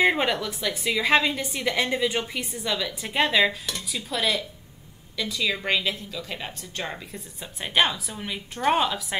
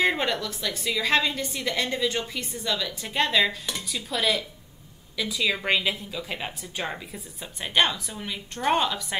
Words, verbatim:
what it looks like. So you're having to see the individual pieces of it together to put it into your brain to think, okay, that's a jar because it's upside down. So when we draw upside